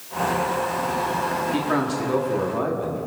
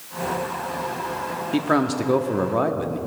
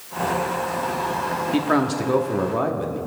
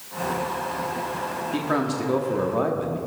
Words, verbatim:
He promised to go for a ride with me.